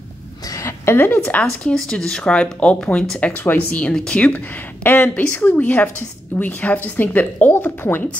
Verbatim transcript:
And then it's asking us to describe all points x, y, z in the cube. And basically we have to we have to think that all the points